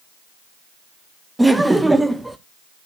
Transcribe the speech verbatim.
(no speech)